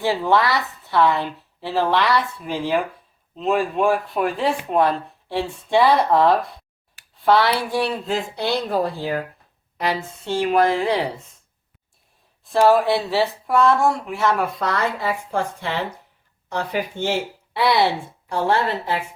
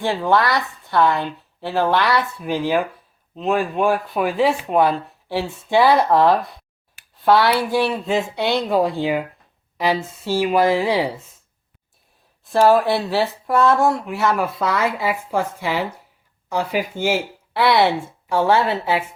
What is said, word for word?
did last time in the last video would work for this one instead of finding this angle here and see what it is. So in this problem, we have a five x plus ten, a fifty-eight, and eleven x